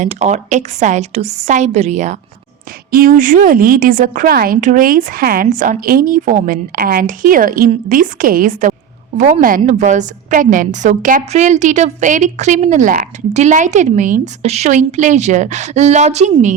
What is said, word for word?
or exiled to Siberia. Usually it is a crime to raise hands on any woman, and here in this case the woman was pregnant. So Gabriel did a very criminal act. Delighted means showing pleasure. Lodging means